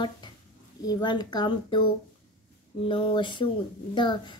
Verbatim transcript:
not even come to know soon. The